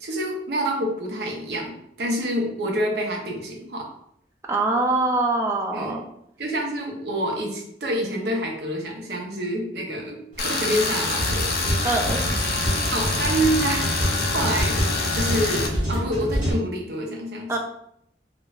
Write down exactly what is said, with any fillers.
其实没有到不不太一样，但是我就会被它定型化。哦，嗯，就像是我以前对以前对海格的想象是那个肯定是他的好朋友。嗯，哦，但是他后来就是啊，我我对邓布利多的想象是。嗯